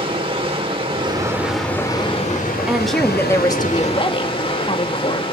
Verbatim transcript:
And hearing that there was to be a wedding at a court